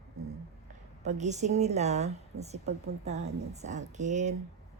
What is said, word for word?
Hmm. Pagising nila, nasipagpuntahan yan sa akin.